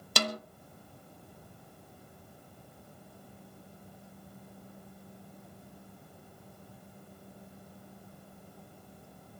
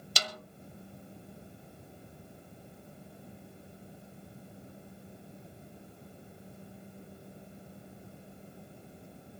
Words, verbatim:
(no speech)